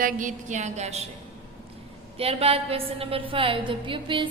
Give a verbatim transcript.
ગીત ક્યાં ગાશે. ત્યારબાદ question number five, the pupils